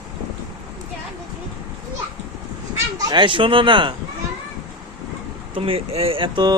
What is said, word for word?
এই শোনো না, তুমি এত